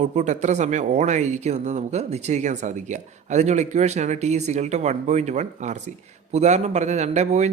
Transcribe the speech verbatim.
Output എത്ര സമയം on ആയിരിക്കുമെന്ന് നമുക്ക് നിശ്ചയിക്കാൻ സാധിക്കുക. അതിനുള്ള ഇക്വേഷനാണ് T is equal to one point one R C. ഉദാഹരണം പറഞ്ഞാൽ രണ്ട് പോയിൻറ്റ്